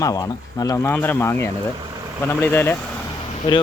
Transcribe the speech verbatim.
മാവാണ്, നല്ല ഒന്നാന്തരം മാങ്ങയാണിത്. അപ്പോൾ നമ്മളിതിൽ ഒരു